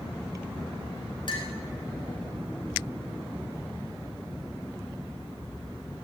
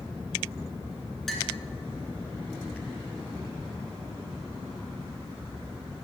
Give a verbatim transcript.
(no speech)